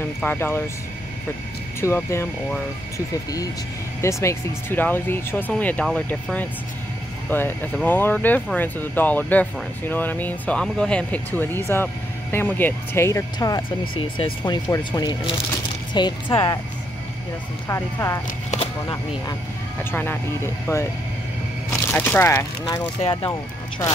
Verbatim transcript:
five dollars for two of them or two fifty each. This makes these two dollars each, so it's only a dollar difference. But a dollar difference is a dollar difference, you know what I mean? So I'm gonna go ahead and pick two of these up. I think I'm gonna get tater tots. Let me see, it says twenty-four to twenty-eight. And the tater tots, get us some toddy tots. Well, not me, I, I try not to eat it, but I try. I'm not gonna say I don't, I try.